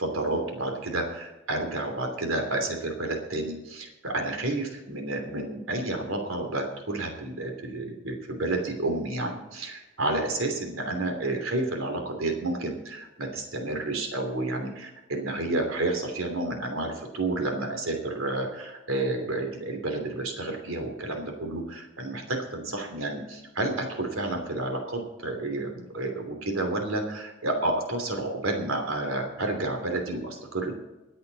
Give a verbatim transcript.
فترات وبعد كده أرجع وبعد كده أسافر بلد تاني، فأنا خايف من من أي علاقة بادخلها في ال في في بلدي الأم يعني، على أساس إن أنا آآ خايف العلاقة ديّة ممكن ما تستمرش أو يعني إن هي هيحصل فيها نوع من أنواع الفتور لمّا أسافر آآ ب ال البلد اللي باشتغل فيها والكلام ده كلّه، أنا محتاج تنصحني يعني هل أدخل فعلًا في العلاقات آآ آآ وكده والّا أ أقتصر عقبال ما آآ أرجع بلدي وأستقر